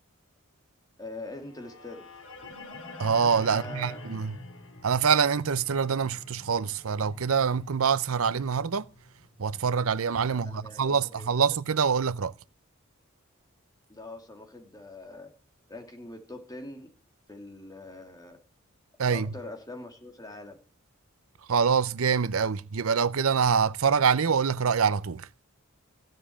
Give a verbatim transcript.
آه انترستيلر. اه لا، انا فعلا انا فعلا انترستيلر ده انا ما شفتوش خالص، فلو كده أنا ممكن بقى اسهر عليه النهارده واتفرج عليه يا معلم، ده واخلص هيعجبك اخلصه كده واقول لك رايي. ده اصلا واخد رانكينج من التوب عشرة في ال آه، في ايوه. اكتر افلام مشهوره في العالم. خلاص جامد قوي، يبقى لو كده انا هتفرج عليه واقول لك رايي على طول.